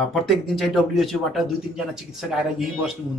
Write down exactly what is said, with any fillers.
प्रत्येक दिन चाहिँ डब्ल्युएचओबाट दुई तीनजना चिकित्सक आएर यहीँ बस्नु